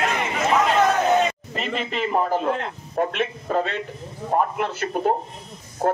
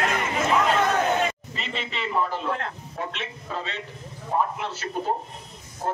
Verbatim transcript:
PPP model public private partnership తో